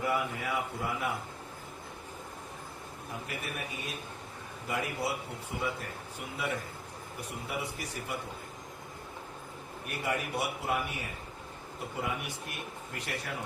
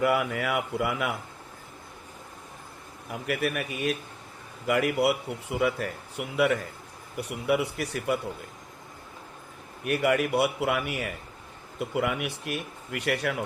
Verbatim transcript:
नया पुराना, हम कहते हैं ना कि ये गाड़ी बहुत खूबसूरत है, सुंदर है, तो सुंदर उसकी सिफत हो गई। ये गाड़ी बहुत पुरानी है तो पुरानी उसकी विशेषण हो